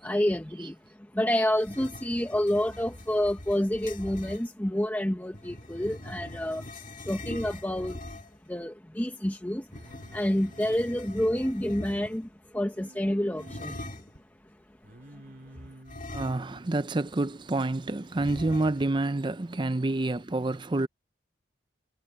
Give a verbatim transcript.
I agree. But I also see a lot of uh, positive moments. More and more people are uh, talking about the, these issues, and there is a growing demand for sustainable options. Uh, that's a good point. Consumer demand can be a powerful